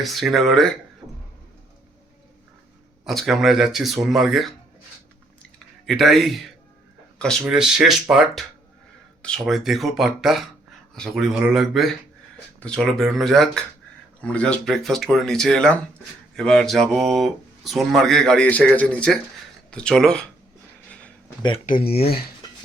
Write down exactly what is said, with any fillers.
শ্রীনগরে আজকে আমরা যাচ্ছি সোনমার্গে। এটাই কাশ্মীরের শেষ পার্ট, তো সবাই দেখো পার্টটা, আশা করি ভালো লাগবে। তো চলো বেরোনো যাক। আমরা জাস্ট ব্রেকফাস্ট করে নিচে এলাম, এবার যাব সোনমার্গে, গাড়ি এসে গেছে নিচে। তো চলো ব্যাগটা নিয়ে